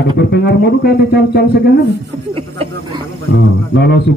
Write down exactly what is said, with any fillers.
berpengaruh madu kan dia calo-calo segan. Oh, lolos